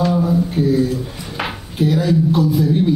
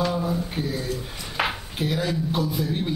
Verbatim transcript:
que, que era inconcebible